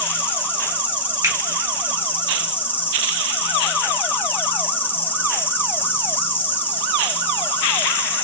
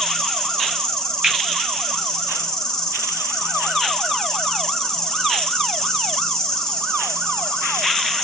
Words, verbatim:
(no speech)